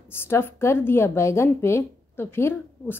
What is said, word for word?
stuff कर दिया बैगन पे तो फिर उस